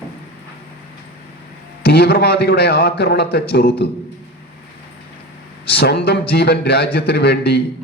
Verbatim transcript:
തീവ്രവാദികളുടെ ആക്രമണത്തെ ചെറുത്ത് സ്വന്തം ജീവൻ രാജ്യത്തിന് വേണ്ടി